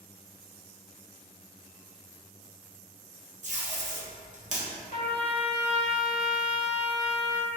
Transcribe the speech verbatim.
(no speech)